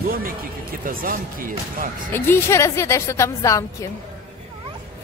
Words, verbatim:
Домики, какие-то замки есть, Макс. Иди еще разведай, что там в замке.